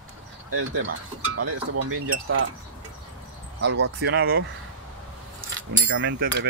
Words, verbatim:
el tema, ¿vale? Este bombín ya está algo accionado, únicamente debe